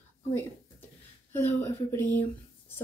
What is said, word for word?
Okay, hello everybody.